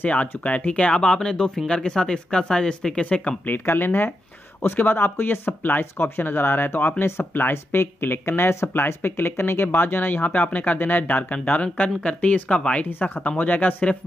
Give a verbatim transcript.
से आ चुका है। ठीक है, अब आपने दो फिंगर के साथ इसका साइज इस तरीके से कंप्लीट कर लेना है। उसके बाद आपको ये सप्लाइज का ऑप्शन नजर आ रहा है, तो आपने सप्लाइज पे क्लिक करना है। सप्लाइज पे क्लिक करने के बाद जो है ना यहाँ पे आपने कर देना है डार्कन। डार्कन करते ही इसका व्हाइट हिस्सा खत्म हो जाएगा, सिर्फ